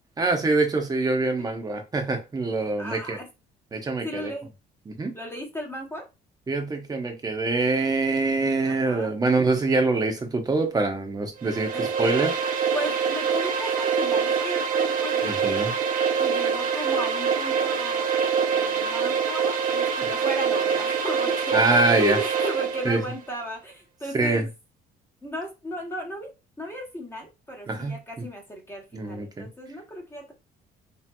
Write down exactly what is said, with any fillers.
Ah, sí, de hecho sí, yo vi el manga. Lo, me Ah, quedé. De hecho me ¿sí lo quedé leí? con. Ujú. ¿Lo leíste el manhwa? Fíjate que me quedé. Ajá. Bueno, no sé si ya lo leíste tú todo para no decirte spoiler. Pues me quedé casi al final. Es que después Ujú. se llegó como a un punto el manhwa que es como fuera novela, porque, Ah, ya. porque no Sí, aguantaba. sí. Entonces, no, no, no, no vi, no vi el final, pero sí Ajá. ya casi me acerqué al final. Mm, ok. Entonces, no creo que ya